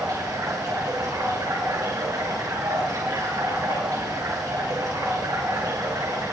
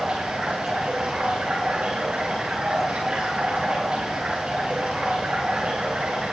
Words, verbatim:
(no speech)